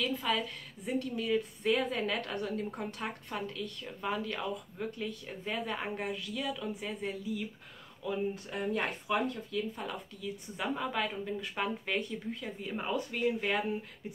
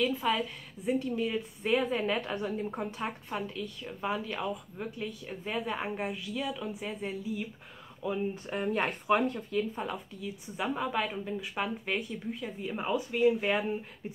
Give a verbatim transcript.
Auf jeden Fall sind die Mädels sehr, sehr nett. Also in dem Kontakt, fand ich, waren die auch wirklich sehr, sehr engagiert und sehr, sehr lieb. Und ähm, ja, ich freue mich auf jeden Fall auf die Zusammenarbeit und bin gespannt, welche Bücher sie immer auswählen werden.